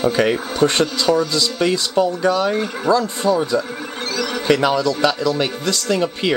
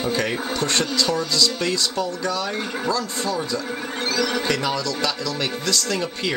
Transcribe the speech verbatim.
Okay, push it towards this baseball guy. Run towards it. Okay, now it'll that it'll make this thing appear.